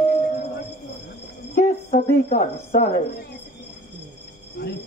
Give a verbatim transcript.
किस सदी का हिस्सा है।